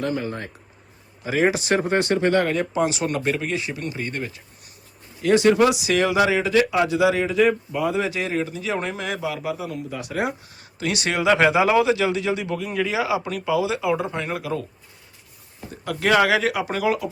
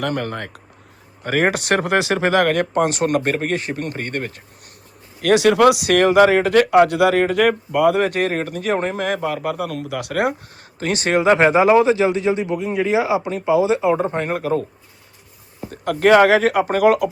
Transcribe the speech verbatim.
ਨਾ ਮਿਲਣਾ ਇੱਕ। ਰੇਟ ਸਿਰਫ ਤੇ ਸਿਰਫ ਇਹਦਾ ਹੈਗਾ ਜੇ ਪੰਜ ਸੌ ਨੱਬੇ ਰੁਪਈਏ ਸ਼ਿਪਿੰਗ ਫ੍ਰੀ ਦੇ ਵਿੱਚ। ਇਹ ਸਿਰਫ ਸੇਲ ਦਾ ਰੇਟ ਜੇ, ਅੱਜ ਦਾ ਰੇਟ ਜੇ, ਬਾਅਦ ਵਿੱਚ ਇਹ ਰੇਟ ਨਹੀਂ ਜੇ ਆਉਣੇ। ਮੈਂ ਬਾਰ ਬਾਰ ਤੁਹਾਨੂੰ ਦੱਸ ਰਿਹਾ, ਤੁਸੀਂ ਸੇਲ ਦਾ ਫਾਇਦਾ ਲਓ ਤੇ ਜਲਦੀ ਜਲਦੀ ਬੁਕਿੰਗ ਜਿਹੜੀ ਆ ਆਪਣੀ ਪਾਓ ਤੇ ਆਰਡਰ ਫਾਈਨਲ ਕਰੋ। ਤੇ ਅੱਗੇ ਆ ਗਿਆ ਜੇ ਆਪਣੇ ਕੋਲ